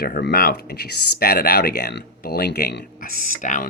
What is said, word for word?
to her mouth, and she spat it out again, blinking, astounded.